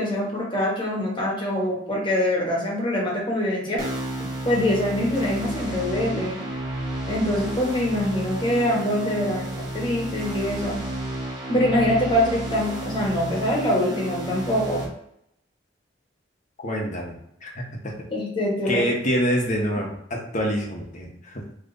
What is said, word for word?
sea por cacho, no cacho, o porque de verdad sean problemas de convivencia, pues diez años de una hija siempre duele. Entonces, pues me imagino que ambos deberán estar tristes y eso. Pero imagínate, Patrick, tam- o sea, no te sabes la última tampoco. Cuéntame. Este, tú ¿Qué tienes de nuevo? Actualízame.